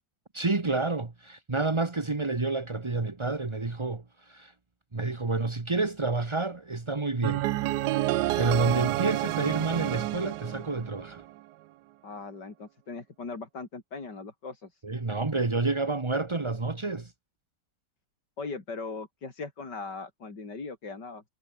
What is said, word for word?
Sí, claro. Nada más que sí me leyó la cartilla mi padre, me dijo, me dijo, bueno, si quieres trabajar, está muy bien, pero donde empieces a ir mal en la escuela, te saco de trabajar. Ala, entonces tenías que poner bastante empeño en las dos cosas. Sí, no, hombre, yo llegaba muerto en las noches. Oye, pero ¿qué hacías con la, con el dinerillo que ganabas?